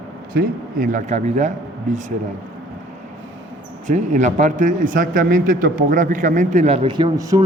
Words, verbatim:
¿sí? En la cavidad visceral. ¿Sí? En la parte exactamente topográficamente en la región sur.